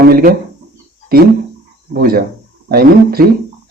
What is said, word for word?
मिल गए तीन भुजा, आई मीन थ्री